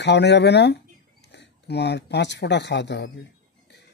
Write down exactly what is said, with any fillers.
খাওয়ানো যাবে না, তোমার পাঁচ ফোঁটা খাওয়াতে হবে।